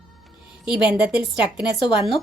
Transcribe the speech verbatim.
ഈ ബന്ധത്തിൽ സ്റ്റക്നെസ് വന്നു,